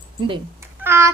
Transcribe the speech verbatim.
Bem. Ah,